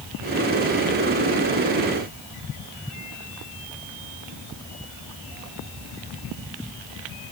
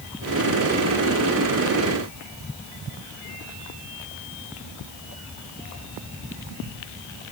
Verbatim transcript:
(no speech)